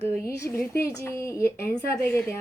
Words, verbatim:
그 이십일 페이지 엔 사백에 대한